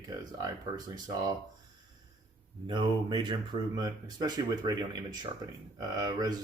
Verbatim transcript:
because I personally saw no major improvement, especially with radio and image sharpening. Uh, res